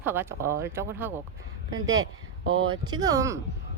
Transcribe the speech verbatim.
허파가 쪼글쪼글하고. 그런데 어 지금